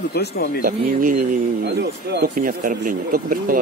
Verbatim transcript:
Точно вам видно? Так, не, не, не, не, не. Только не оскорбление, только предположение.